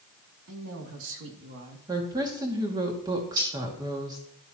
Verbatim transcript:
I know how sweet you are. For a person who wrote books about those